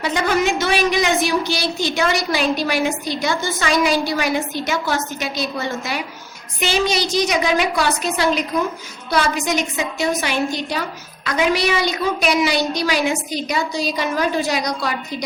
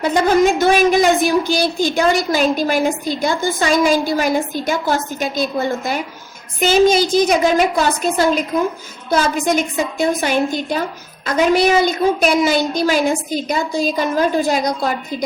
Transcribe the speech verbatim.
मतलब हमने दो एंगल अज्यूम किए, एक थीटा और एक नाइन्टी माइनस थीटा, तो sine ninety minus theta cos theta के इक्वल होता है। सेम यही चीज अगर मैं कॉस के संग लिखूं तो आप इसे लिख सकते हो साइन थीटा। अगर मैं यहाँ लिखूं टेन नाइन्टी माइनस थीटा तो ये कन्वर्ट हो जाएगा कॉट थीटा।